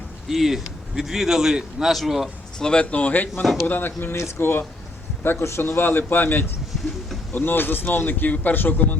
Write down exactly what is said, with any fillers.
і відвідали нашого славетного гетьмана Богдана Хмельницького. Також шанували пам'ять одного з засновників і першого командира